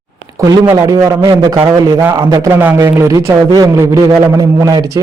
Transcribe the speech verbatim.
கொல்லிமலை அடிவாரமே இந்த கரவள்ளி தான். அந்த இடத்துல நாங்கள் எங்களுக்கு ரீச் ஆகிறது எங்களுக்கு விடிய காலை மணி மூணாயிடுச்சு.